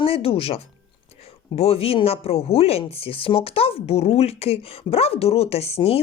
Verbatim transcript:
занедужав, бо він на прогулянці смоктав бурульки, брав до рота сніг,